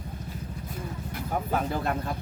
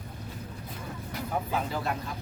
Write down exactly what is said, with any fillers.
ครับฝั่งเดียวกันครับ